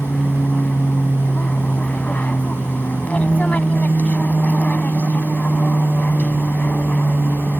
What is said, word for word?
(no speech)